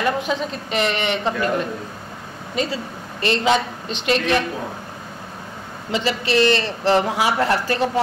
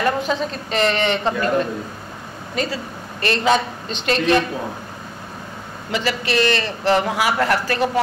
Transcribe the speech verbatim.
मूसा से कब निकले? नहीं तो एक रात स्टे किया, मतलब कि वहाँ पे हफ्ते को